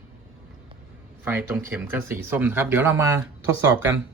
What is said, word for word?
ไฟตรงเข็มก็สีส้มนะครับเดี๋ยวเรามาทดสอบกัน